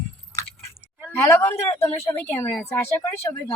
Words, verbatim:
Hello বন্ধুরা, তোমরা সবাই কেমন আছো? আশা করি সবাই